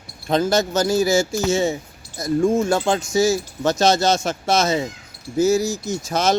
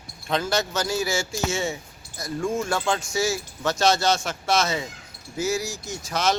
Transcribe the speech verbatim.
ठंडक बनी रहती है, लू लपट से बचा जा सकता है। बेरी की छाल